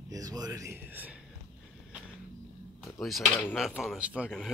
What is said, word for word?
is what it is. At least I got enough on this fucking hook.